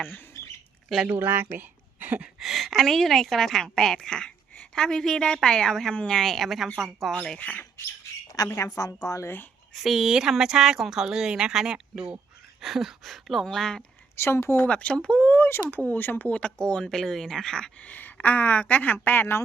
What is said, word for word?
แล้วดูรากดิ อันนี้อยู่ในกระถางแปดค่ะถ้าพี่ๆได้ไปเอาไปทำไงเอาไปทำฟอร์มกอเลยค่ะเอาไปทำฟอร์มกอเลยสีธรรมชาติของเขาเลยนะคะเนี่ยดู หลงลาดชมพูแบบชมพูชมพูชมพูตะโกนไปเลยนะคะอ่ากระถางแปดน้อง